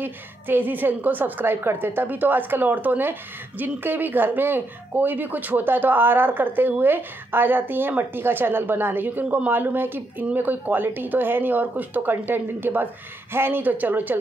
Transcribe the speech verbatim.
तेज़ी से इनको सब्सक्राइब करते। तभी तो आजकल औरतों ने, जिनके भी घर में कोई भी कुछ होता है तो आर आर करते हुए आ जाती हैं मट्टी का चैनल बनाने, क्योंकि उनको मालूम है कि इनमें कोई क्वालिटी तो है नहीं और कुछ तो कंटेंट इनके पास है नहीं, तो चलो चल